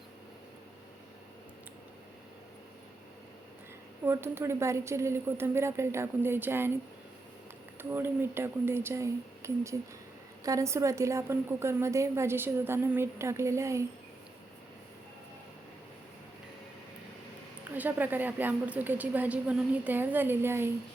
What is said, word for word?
वरतून थोडी बारीक चिरलेली कोथिंबीर आपल्याला टाकून द्यायची आहे आणि थोडी मीठ टाकून द्यायचे आहे किंचित, कारण सुरुवातीला आपण कुकरमध्ये भाजी शिजवताना मीठ टाकलेले आहे. अशा प्रकारे आपली आंबट चुक्याची भाजी बनवून ही तयार झालेली आहे.